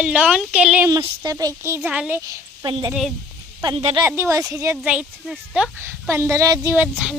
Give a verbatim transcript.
Lawn केले मस्तपैकी झाले. पंधरा पंधरा दिवस ह्याच्यात जायचं नसतं. पंधरा दिवस झाले